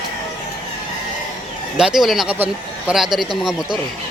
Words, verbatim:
Dati wala nakaparada rito mga motor eh.